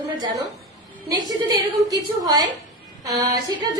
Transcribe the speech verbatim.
তোমরা জানো। নেক্সট যদি এরকম কিছু হয় সেটা